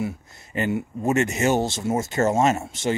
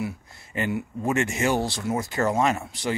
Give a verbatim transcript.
in Wooded Hills of North Carolina. So